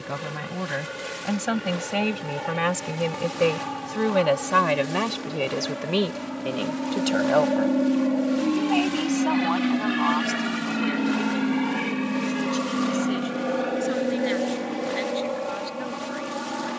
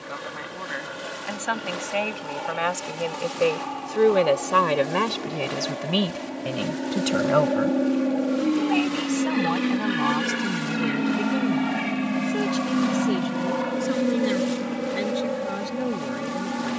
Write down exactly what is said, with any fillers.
over my order, and something saved me from asking him if he threw in a side of mashed potatoes with the meat, meaning to turn over. He may be somewhat at a loss to know. Such indecision was only natural, and should cause no worry on the part